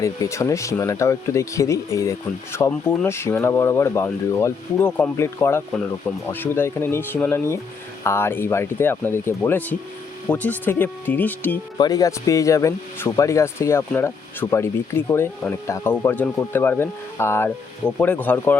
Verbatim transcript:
এর পেছনের সীমানাটাও একটু দেখিয়ে দিই। এই দেখুন সম্পূর্ণ সীমানা বরাবর বাউন্ডারি ওয়াল পুরো কমপ্লিট করা, কোনো রকম অসুবিধা এখানে নেই সীমানা নিয়ে। আর এই বাড়িটিতে আপনাদেরকে বলেছি পঁচিশ থেকে তিরিশটি সুপারি গাছ পেয়ে যাবেন। সুপারি গাছ থেকে আপনারা সুপারি বিক্রি করে অনেক টাকা উপার্জন করতে পারবেন। আর ওপরে ঘর করা